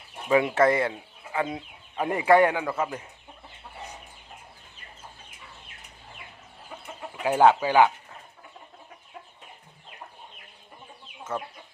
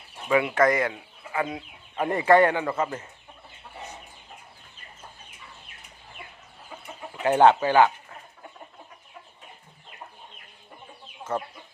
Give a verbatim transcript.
เบิ่งไก่อันอันอันนี้ไก่อันนั้นหรอครับนี่ไก่ลาบไก่ลาบครับ